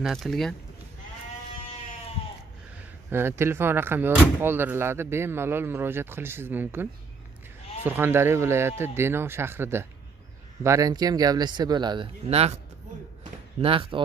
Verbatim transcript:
o'rnatilgan. Telefon raqami yozib qoldiriladi. Bemalol murojaat qilishingiz mumkin. Surxondaryo viloyati Denov shahrida. Variantga ham gaplashsa bo'ladi. Naqd naqd